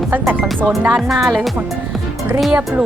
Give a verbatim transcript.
ตั้งแต่คอนโซลด้านหน้าเลยทุกคนเรียบหรู